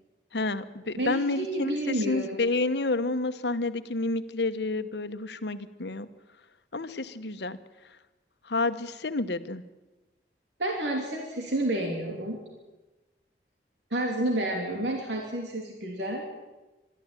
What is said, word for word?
He, be ben Melike'yi Melike'nin sesini bilmiyorum. beğeniyorum ama sahnedeki mimikleri, böyle, hoşuma gitmiyor. Ama sesi güzel. Hadise mi dedin? Ben Hadise'nin sesini beğeniyorum. Tarzını beğenmiyorum. Bence Hadise'nin sesi güzel.